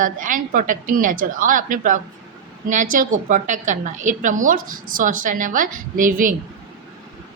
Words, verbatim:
And protecting nature, और अपने nature को प्रोटेक्ट करना। It promotes sustainable living.